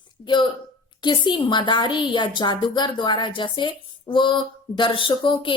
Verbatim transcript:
किसी मदारी या जादूगर द्वारा जैसे वो दर्शकों के